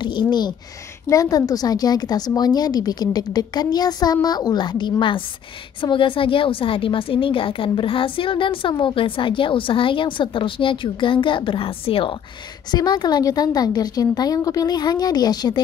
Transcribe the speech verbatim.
putri ini. Dan tentu saja kita semuanya dibikin deg-degan ya sama ulah Dimas. Semoga saja usaha Dimas ini gak akan berhasil, dan semoga saja usaha yang seterusnya juga gak berhasil. Simak kelanjutan Takdir Cinta yang kupilih hanya di S C T